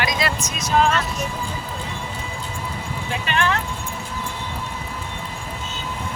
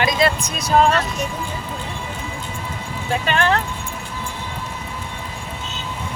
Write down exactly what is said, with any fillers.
বাড়ি যাচ্ছি সব টাটা।